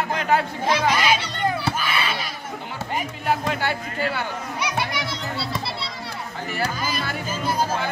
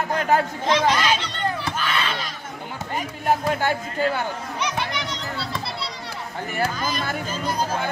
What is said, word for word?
कोई टाइप सिखेगा तुम तीन पिला कोई टाइप सिखेगा अरे यार फोन मारी